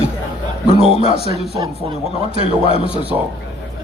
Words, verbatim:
I know me I say the sound funny, but I'm going to tell you why I say so.